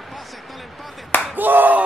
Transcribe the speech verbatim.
Pase, está el empate, está el empate. ¡Oh!